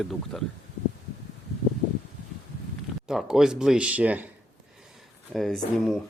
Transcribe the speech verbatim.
редуктори. Так, ось ближче зніму